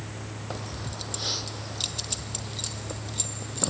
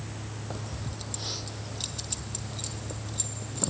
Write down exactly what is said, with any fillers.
(no speech)